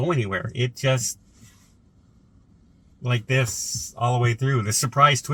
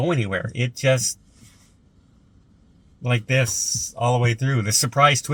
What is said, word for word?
go anywhere. It just like this all the way through. The surprise twist.